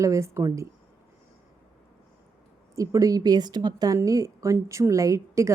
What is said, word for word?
వేసుకోండి. ఇప్పుడు ఈ పేస్ట్ మొత్తాన్ని కొంచెం లైట్గా